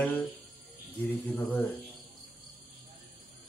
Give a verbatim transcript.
ജീവിക്കുന്നത്